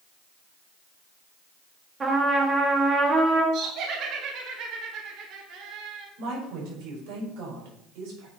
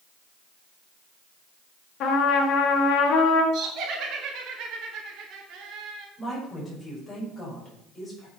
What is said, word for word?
My point of view, thank God, is